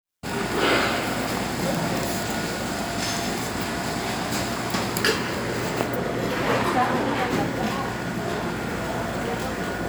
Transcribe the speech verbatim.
(no speech)